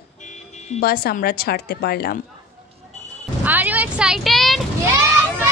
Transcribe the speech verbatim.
বাস আমরা ছাড়তে পারলাম। Are you excited? Yes!